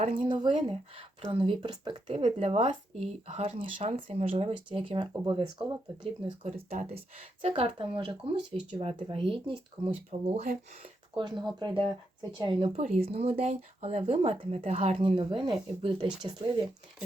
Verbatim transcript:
Гарні новини про нові перспективи для вас і гарні шанси і можливості, якими обов'язково потрібно скористатись. Ця карта може комусь відчувати вагітність, комусь пологи. В кожного пройде, звичайно, по-різному день, але ви матимете гарні новини і будете щасливі.